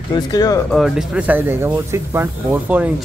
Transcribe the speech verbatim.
तो इसका जो डिस्प्ले साइज रहेगा वो six point four four inch